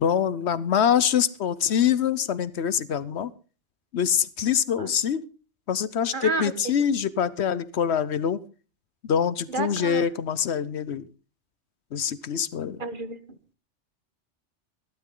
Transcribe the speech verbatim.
Bon, la marche sportive, ça m'intéresse également. Le cyclisme aussi, parce que quand j'étais Ah, ok. petit, je partais à l'école à vélo. Donc, du coup, j'ai D'accord. commencé à aimer le, le cyclisme. Ah, je vais.